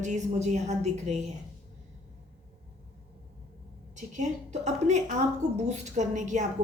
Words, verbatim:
चीज़ मुझे यहाँ दिख रही है। ठीक है, तो अपने आप को बूस्ट करने की आपको